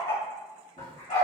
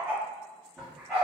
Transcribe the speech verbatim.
(no speech)